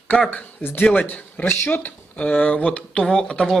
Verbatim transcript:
Как сделать расчет вот того, того